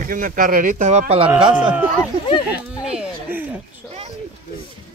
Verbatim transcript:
Que una carrerita se va para la casa.